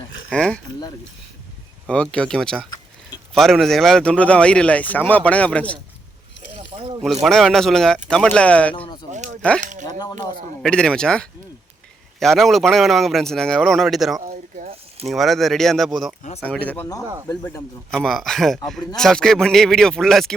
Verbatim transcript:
நல்லா இருக்கு. Okay okay மச்சான். பாருங்க ஃப்ரெண்ட்ஸ், எங்களால் துண்டு தான் வயிறு இல்லை. செம்ம பணங்க ஃப்ரெண்ட்ஸ். உங்களுக்கு பணம் வேணா சொல்லுங்கள் கமெண்ட்டில். ஆ வெட்டி தரேன் மச்சான். யாருன்னா உங்களுக்கு பணம் வேணும் வாங்க ஃப்ரெண்ட்ஸ், நாங்கள் எவ்வளோ ஒன்றா வெட்டி தரோம். நீங்கள் வரது ரெடியாக இருந்தால் போதும், நாங்கள் வெட்டி தரோம். ஆமாம், சப்ஸ்கிரைப் பண்ணி வீடியோ ஃபுல்லாக ஸ்கிப்